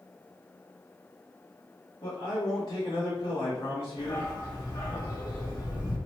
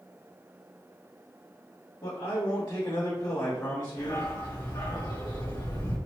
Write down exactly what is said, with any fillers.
But I won't take another pill, I promise you.